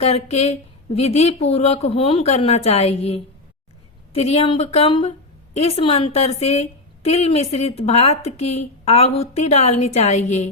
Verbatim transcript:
करके विधि पूर्वक होम करना चाहिए। त्र्यंबकम इस मंत्र से तिल मिश्रित भात की आहुति डालनी चाहिए।